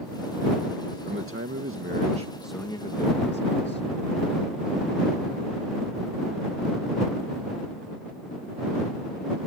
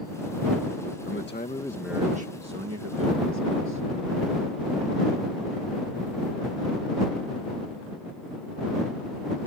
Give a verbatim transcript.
From the time of his marriage, Sonia has lived in his house.